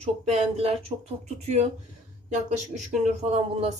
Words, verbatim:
Çok beğendiler. Çok tok tutuyor. Yaklaşık üç gündür falan bununla